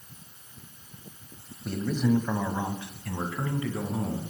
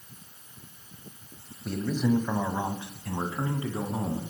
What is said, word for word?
We had risen from our romp and were turning to go home